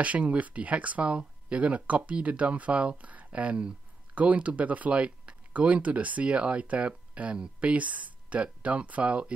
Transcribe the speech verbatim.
Flashing with the hex file, you're going to copy the dump file and go into Betaflight, go into the C A I tab and paste that dump file